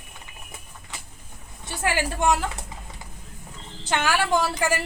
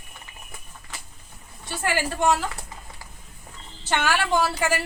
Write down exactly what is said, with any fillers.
చూసారు ఎంత బాగుందో, చాలా బాగుంది కదండి.